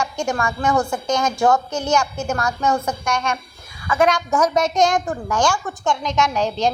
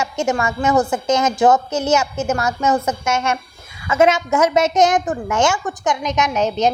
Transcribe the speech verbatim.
आपके दिमाग में हो सकते हैं, जॉब के लिए आपके दिमाग में हो सकता है। अगर आप घर बैठे हैं तो नया कुछ करने का, नए